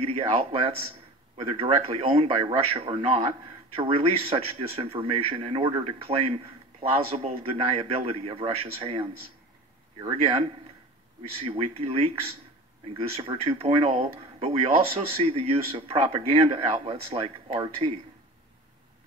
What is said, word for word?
media outlets, whether directly owned by Russia or not, to release such disinformation in order to claim plausible deniability of Russia's hands. Here again, we see WikiLeaks and Guccifer two point oh, but we also see the use of propaganda outlets like R T.